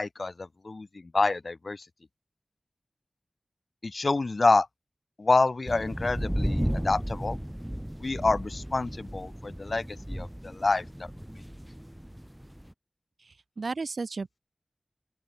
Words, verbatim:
because of losing biodiversity. It shows that while we are incredibly adaptable, we are responsible for the legacy of the lives that remains. That is such a